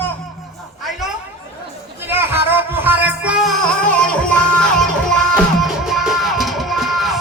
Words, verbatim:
আইলো কিরে হারো বুহারে কো